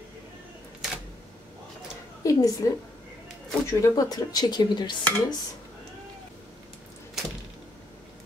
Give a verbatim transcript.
Elinizle ucuyla batırıp çekebilirsiniz.